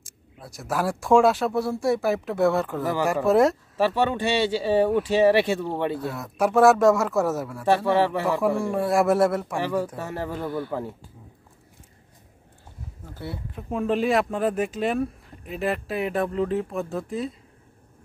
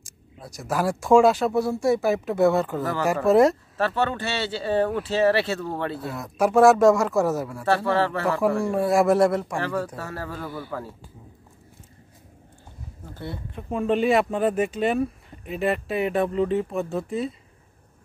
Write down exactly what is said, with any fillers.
আচ্ছা, ধানের থোড় আসা পর্যন্ত এই পাইপটা ব্যবহার করলাম, তারপরে তারপর উঠে উঠে রেখে দেবো বাড়ি যে, তারপর আর ব্যবহার করা যাবে না, তারপর আর তখন অ্যাভেলেবেল পানি, তখন অ্যাভেলেবল পানি। ওকে দর্শক মণ্ডলী, আপনারা দেখলেন এটা একটা এডব্লিউডি পদ্ধতি।